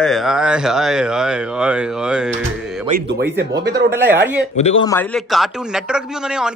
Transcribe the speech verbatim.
भाई दुबई से बहुत बेहतर होटल है यार ये। वो देखो हमारे लिए कार्टून नेटवर्क भी उन्होंने ऑन